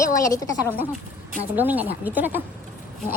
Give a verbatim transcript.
Eh, wala dito ta sa room na. Nasa blooming na diha. Dito ra ta.